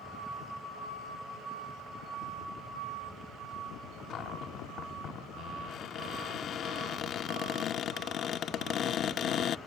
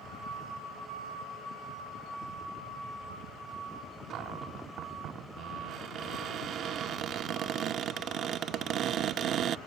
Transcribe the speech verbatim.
(no speech)